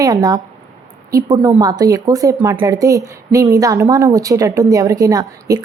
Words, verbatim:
అన్న, ఇప్పుడు నువ్వు మాతో ఎక్కువసేపు మాట్లాడితే నీ మీద అనుమానం వచ్చేటట్టుంది ఎవరికైనా. ఇక